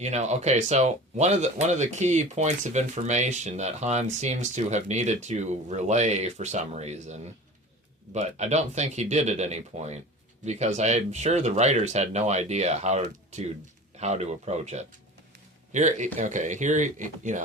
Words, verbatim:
you know, okay, so one of the one of the key points of information that Han seems to have needed to relay for some reason, but I don't think he did at any point, because I'm sure the writers had no idea how to how to approach it. Here, okay, here, you know.